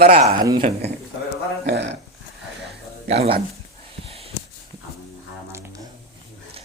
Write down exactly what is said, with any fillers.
Lebaran. Sampai lebaran. Gampang.